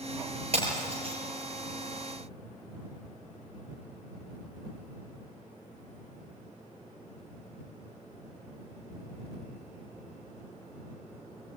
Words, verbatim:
(no speech)